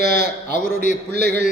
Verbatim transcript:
அவருடைய பிள்ளைகள்